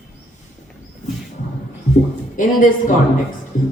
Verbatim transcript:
In this context,